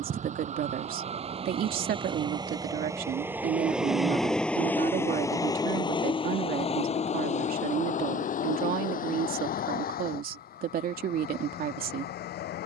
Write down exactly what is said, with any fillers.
to the good brothers. They each separately looked at the direction, and then at one another, and without a word returned with it unread into the parlor, shutting the door, and drawing the green silk curtain close, the better to read it in privacy.